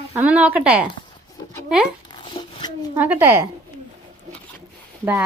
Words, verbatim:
അമ്മ നോക്കട്ടെ? ഏ നോക്കട്ടെ?